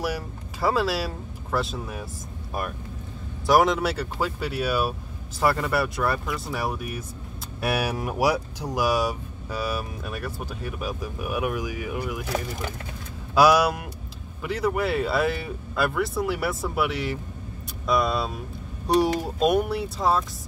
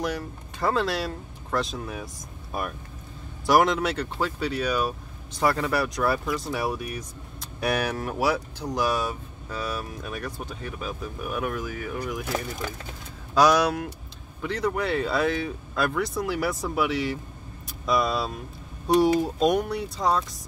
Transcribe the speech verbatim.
in, coming in, crushing this. Alright, so I wanted to make a quick video just talking about dry personalities and what to love, um, and I guess what to hate about them, though. I don't really, I don't really hate anybody. Um, but either way, I, I've recently met somebody um, who only talks